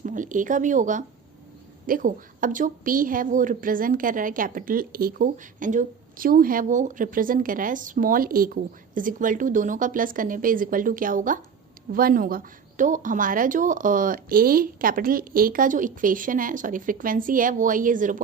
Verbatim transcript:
Small ए का भी होगा। देखो अब जो P है वो रिप्रेजेंट कर रहा है कैपिटल ए को एंड जो Q है वो रिप्रेजेंट कर रहा है स्मॉल ए को। इज इक्वल टू दोनों का प्लस करने पे इज इक्वल टू क्या होगा, वन होगा। तो हमारा जो ए कैपिटल ए का जो इक्वेशन है, सॉरी फ्रीक्वेंसी है, वो आई है जीरो